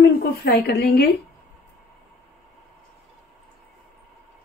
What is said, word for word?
हम इनको फ्राई कर लेंगे।